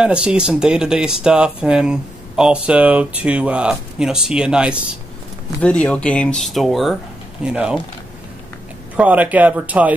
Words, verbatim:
kind of see some day-to-day stuff, and also to uh, you know, see a nice video game store, you know, product advertising.